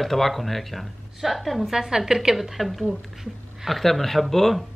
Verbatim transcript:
تبعكم هيك يعني. شو اكثر مسلسل تركي بتحبوه؟ اكثر بنحبه؟